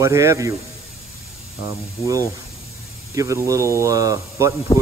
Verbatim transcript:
what have you. Um, we'll give it a little uh, button push.